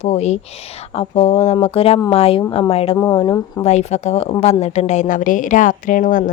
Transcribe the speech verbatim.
പോയി. അപ്പോൾ നമുക്കൊരു അമ്മായും അമ്മായിയുടെ മോനും വൈഫൊക്കെ വന്നിട്ടുണ്ടായിരുന്നു. അവർ രാത്രിയാണ് വന്നത്.